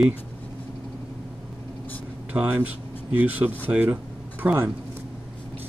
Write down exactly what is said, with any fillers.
times u sub theta prime.